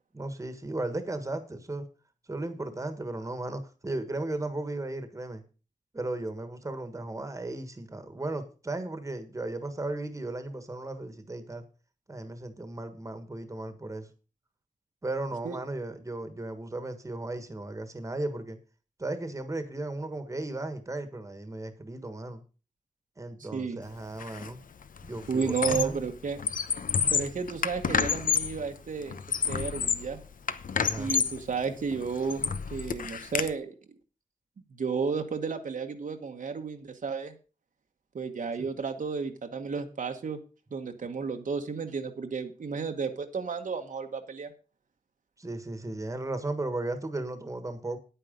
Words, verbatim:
No, sí, sí, igual descansaste, eso, eso es lo importante, pero no, mano. O sea, yo- créeme que yo tampoco iba a ir, créeme. Pero yo me puse a preguntar, joder, ey, sí, ca- bueno, ¿sabes? Porque yo había pasado algo y que yo el año pasado no la felicité y tal. También me sentí un, mal, mal- un poquito mal por eso. Pero no, Sí, mano, yo, yo, yo me puse a pensar, joder, y si no va casi nadie, porque sabes que siempre le escriben a uno como que, ey, vas y tal, pero nadie me había escrito, mano. Entonces, sí. ajá, mano, yo fui Uy, no, porque, ajá, pero es que, pero es que tú sabes que yo también iba a este, este Erwin, ¿ya? ajá, Y tú sabes que yo, eh, no sé, yo después de la pelea que tuve con Erwin de esa vez, pues ya yo sí, trato de evitar también los espacios donde estemos los dos, ¿sí me entiendes? Porque imagínate, después tomando vamos a volver a pelear. sí, sí, sí, tienes razón, pero para que veas tú que él no tomó tampoco.